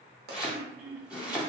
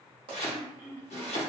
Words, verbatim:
(no speech)